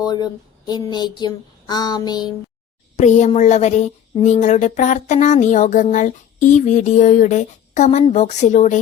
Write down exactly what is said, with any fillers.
ും എന്നേക്കും ആമേൻ. പ്രിയമുള്ളവരെ, നിങ്ങളുടെ പ്രാർത്ഥനാ നിയോഗങ്ങൾ ഈ വീഡിയോയുടെ കമന്റ് ബോക്സിലൂടെ